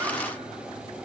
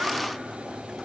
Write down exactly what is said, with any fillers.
(no speech)